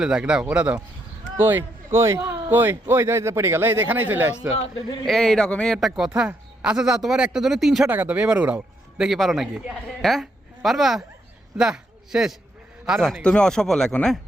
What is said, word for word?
যাক দাও ওরা দাও কই কই কই ওই যে পড়ে গেল এই এখানেই চলে আসছো এইরকম একটা কথা। আচ্ছা যা তোমার একটা জন্য তিনশো টাকা দেবে এবার ওরাও দেখি পারো নাকি হ্যাঁ পারবা যা শেষ আর তুমি অসফল এখন হ্যাঁ